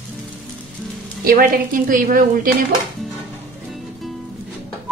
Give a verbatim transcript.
এবার এটাকে কিন্তু এইভাবে উল্টে নেব।